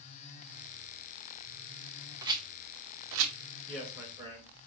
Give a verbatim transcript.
Yes, my friend.